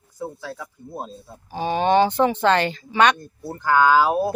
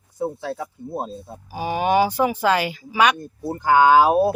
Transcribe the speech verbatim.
ส่งใส่กับขี้งัวนี่ครับอ๋อส่งใส่มักปูนขาว